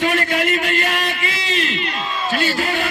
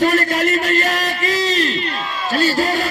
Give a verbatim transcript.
काली मैया की।